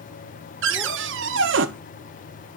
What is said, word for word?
(no speech)